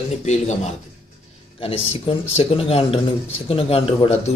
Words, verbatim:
పేలుగా మారుతుంది. కానీ second second కాండ్రను second Kandra కూడా